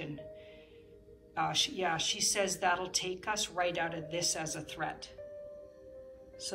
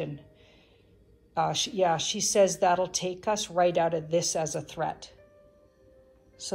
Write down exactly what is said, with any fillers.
Uh, she, yeah, she says that'll take us right out of this as a threat.